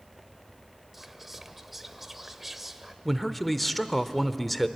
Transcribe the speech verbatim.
When Hercules struck off one of these heads,